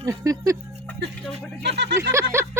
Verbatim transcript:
चौपट